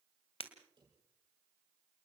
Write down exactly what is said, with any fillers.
(no speech)